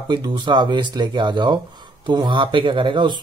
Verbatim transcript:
कोई दूसरा आवेश लेके आ जाओ तो वहां पे क्या करेगा, उस